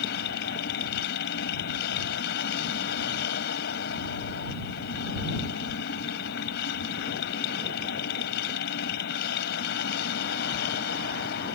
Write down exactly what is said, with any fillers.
(no speech)